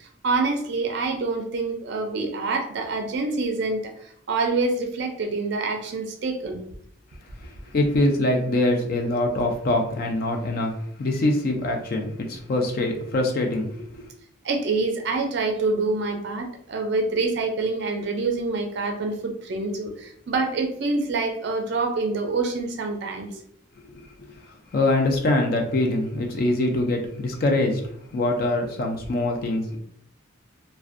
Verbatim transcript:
Honestly, I don't think uh, we are. The urgency isn't always reflected in the actions taken. It feels like there's a lot of talk and not enough decisive action. It's frustra- frustrating. It is. I try to do my part uh, with recycling and reducing my carbon footprint, but it feels like a drop in the ocean sometimes. Uh, I understand that feeling. It's easy to get discouraged. What are some small things